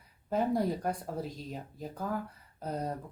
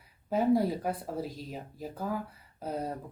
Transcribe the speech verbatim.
Певна якась алергія, яка